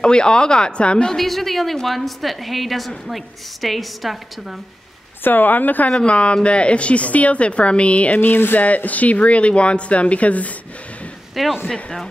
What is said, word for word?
We all got some. No, these are the only ones that Hay doesn't like stay stuck to them. So I'm the kind of mom that if she steals it from me, it means that she really wants them because... They don't fit though.